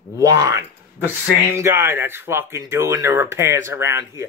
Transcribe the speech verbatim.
Juan, the same guy that's fucking doing the repairs around here.